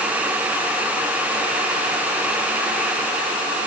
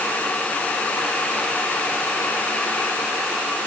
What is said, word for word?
(no speech)